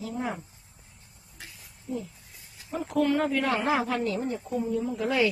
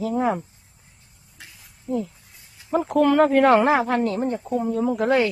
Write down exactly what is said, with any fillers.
ยังงามนี่มันคุมเนาะพี่น้องหน้าพันนี่มันจะคุมอยู่มันก็เลย